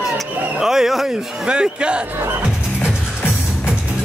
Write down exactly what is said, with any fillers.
Oi, oi! Vem cá!